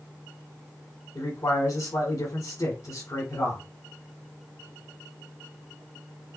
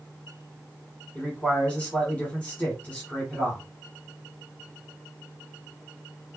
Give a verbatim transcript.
It requires a slightly different stick to scrape it off.